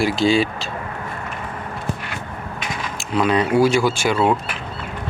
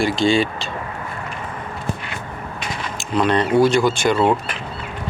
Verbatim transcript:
Gate, মানে ওই যে হচ্ছে রোড।